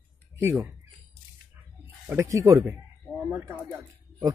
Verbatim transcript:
কি গো ওটা কি করবে? ও আমার কাজ আছে।